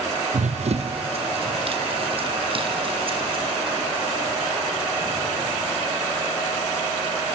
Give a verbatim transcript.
(no speech)